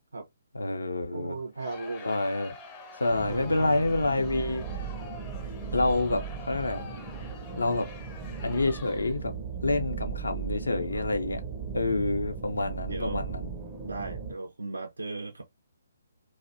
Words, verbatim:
ครับเออพูดพลังเกินไปใช่ไม่เป็นไรไม่เป็นไรวีเราแบบเขาเรียกอะไรเราแบบอันนี้เฉยๆแบบเล่นขำๆเฉยๆอะไรอย่างเงี้ยเออประมาณนั้นเดี๋ยวประมาณนั้นได้เดี๋ยวคุณบาสเจอครับ